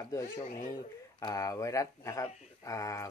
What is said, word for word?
ด้วยช่วงนี้ไวรัสนะครับ